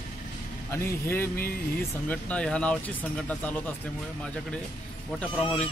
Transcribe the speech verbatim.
आणि हे मी ही संघटना ह्या नावाची संघटना चालवत असल्यामुळे माझ्याकडे मोठ्या प्रमाणावर